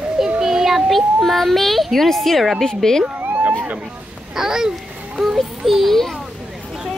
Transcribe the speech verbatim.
It's the rubbish, Mommy. You want to see the rubbish bin? Come, come. I want to go see.